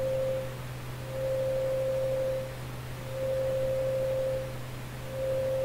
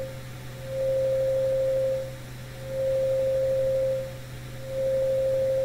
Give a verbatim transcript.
(no speech)